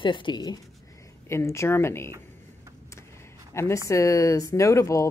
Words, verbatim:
fifty in Germany. And this is notable